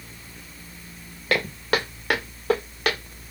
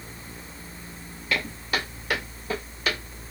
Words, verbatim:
(no speech)